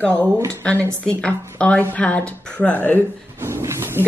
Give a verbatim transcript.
gold, and it's the iPad Pro.